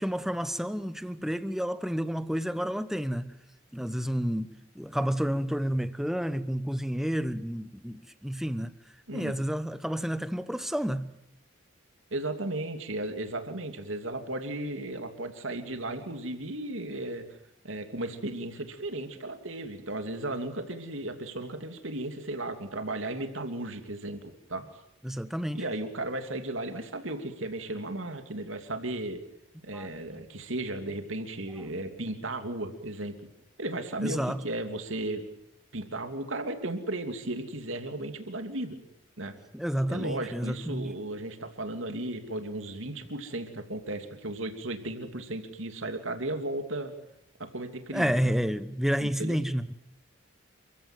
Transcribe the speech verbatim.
tinha uma formação, não tinha um emprego e ela aprendeu alguma coisa e agora ela tem, né? Às vezes um, acaba se tornando um torneiro mecânico, um cozinheiro, enfim, né? E às vezes Uhum. ela acaba sendo até como uma profissão, né? Exatamente, a- exatamente. Às vezes ela pode, ela pode sair de lá, inclusive, é, é, com uma experiência diferente que ela teve. Então, às vezes ela nunca teve, a pessoa nunca teve experiência, sei lá, com trabalhar em metalúrgica, exemplo, tá? E Exatamente. aí o cara vai sair de lá, ele vai saber o que que é mexer numa máquina, ele vai saber é, que seja, de repente, é, pintar a rua, exemplo. Ele vai saber o que que Exato. é você pintar a rua, o cara vai ter um emprego, se ele quiser realmente mudar de vida, né? É Exatamente. lógico, Exatamente. isso a gente está falando ali, pode uns vinte por cento que acontece, porque os outros oitenta por cento que sai da cadeia volta a cometer crime, né? É, é, vira reincidente, né? Infelizmente.